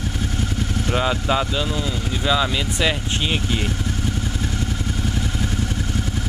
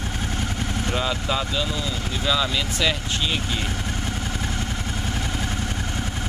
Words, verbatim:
Pra tá dando um nivelamento certinho aqui.